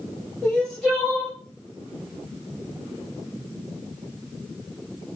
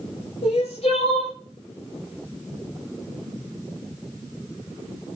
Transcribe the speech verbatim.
Please don't.